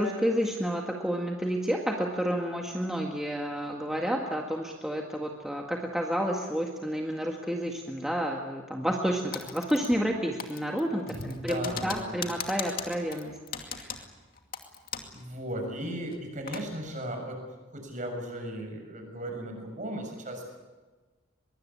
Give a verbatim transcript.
русскоязычного такого менталитета, о котором очень многие, э, говорят, о том, что это вот, э, как оказалось, свойственно именно русскоязычным, да, э, там, восточно как-то, восточноевропейским народам, такая Да. прямота прямота и откровенность. Вот, и и, конечно же, вот хоть я уже и, э, говорю на другом, и сейчас